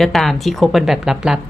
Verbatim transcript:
ก็ตามที่คบกันแบบลับๆ